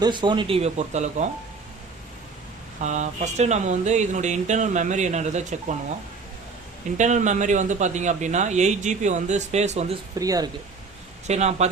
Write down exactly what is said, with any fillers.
Sony டிவியை பொறுத்தளவுக்கும் first நம்ம வந்து இதனுடைய இன்டர்னல் மெமரி என்னன்றதை செக் பண்ணுவோம். இன்டர்னல் மெமரி வந்து பார்த்திங்க அப்படின்னா எயிட் ஜிபி வந்து ஸ்பேஸ் வந்து ஃப்ரீயாக இருக்குது. சரி, நான்